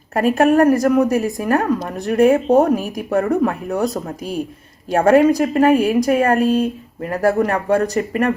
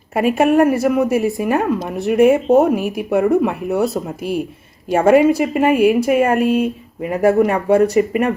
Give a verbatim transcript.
కనికల్ల నిజము తెలిసిన మనుజుడే పో నీతిపరుడు మహిళో సుమతి. ఎవరేమి చెప్పినా ఏం చేయాలి? వినదగు నవ్వరు చెప్పిన